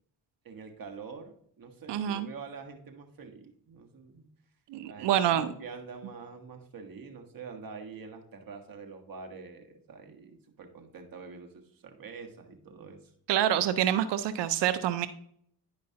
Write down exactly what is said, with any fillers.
En el calor, no sé, yo Ujú. veo a la gente más feliz. No sé, la gente como Bueno, que anda más, más feliz, no sé, anda ahí en las terrazas de los bares, ahí súper contenta bebiéndose sus cervezas y todo eso. claro, o sea, tiene más cosas que hacer también.